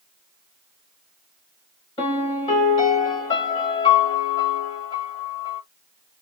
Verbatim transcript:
(no speech)